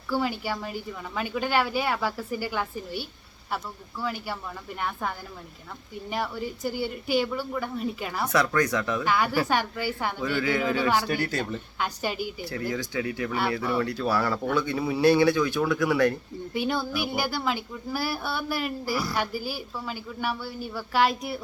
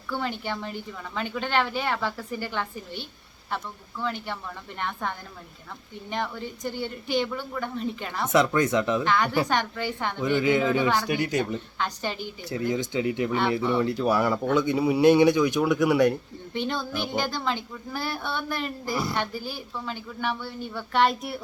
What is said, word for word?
Book മേടിക്കാൻ വേണ്ടിയിട്ട് പോകണം. മണിക്കൂട്ടൻ രാവിലെ അബാക്കസിൻ്റെ ക്ലാസ്സിന് പോയി. അപ്പോൾ ബുക്ക് മേടിക്കാൻ പോകണം, പിന്നെ ആ സാധനം മേടിക്കണം, പിന്നെ ഒരു ചെറിയൊരു ടേബിളും കൂടെ മേടിക്കണം. സർപ്രൈസ് ആട്ടോ അത്. അത് സർപ്രൈസ് ആണ്. Study table. ആ സ്റ്റഡി ടേബിൾ, ചെറിയൊരു സ്റ്റഡി ടേബിൾ ഇതിന് വേണ്ടിയിട്ട് വാങ്ങണം. അപ്പോൾ ഇതിന് മുന്നേ ഇങ്ങനെ ചോദിച്ചുകൊണ്ടിരിക്കുന്നുണ്ടായി. പിന്നെ ഒന്നും ഇല്ലത് മണിക്കൂട്ടിന് ഒന്നുണ്ട്. അതില് ഇപ്പൊ മണിക്കൂട്ടിനാകുമ്പോൾ ഇവക്കായിട്ട്